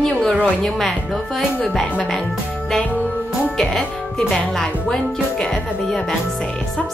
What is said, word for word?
nhiều người rồi, nhưng mà đối với người bạn mà bạn đang muốn kể thì bạn lại quên chưa kể, và bây giờ bạn sẽ sắp